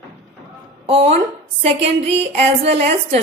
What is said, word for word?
on secondary as well as tertiary.